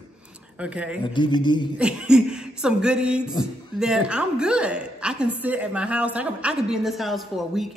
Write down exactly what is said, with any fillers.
Okay. A D V D. Some good eats, then I'm good. I can sit at my house. I can, I can be in this house for a week